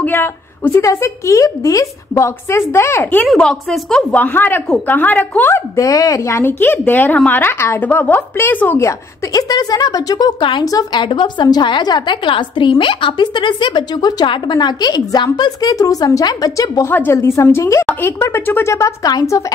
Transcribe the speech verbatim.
हो गया। उसी तरह से keep this boxes there, in boxes को वहां रखो, कहाँ रखो, देयर, यानी कि देयर हमारा एडवर्ब ऑफ प्लेस हो गया। तो इस तरह से ना बच्चों को काइंड्स ऑफ एडवर्ब समझाया जाता है क्लास थ्री में। आप इस तरह से बच्चों को चार्ट बना के एग्जाम्पल्स के थ्रू समझाएं, बच्चे बहुत जल्दी समझेंगे। एक बार बच्चों को जब आप काइंड्स ऑफ